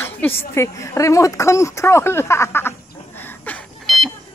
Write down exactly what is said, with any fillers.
Este, remote control.